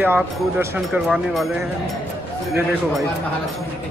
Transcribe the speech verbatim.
आपको दर्शन करवाने वाले हैं। ये देखो भाई,